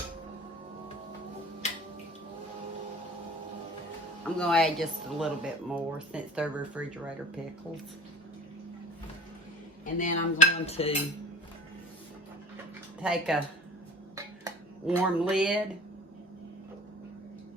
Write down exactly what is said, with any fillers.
I'm going to add just a little bit more since they're refrigerator pickles. And then I'm going to take a warm lid